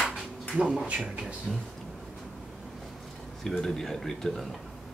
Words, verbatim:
Not much, I guess. Hmm? See whether dehydrated or not.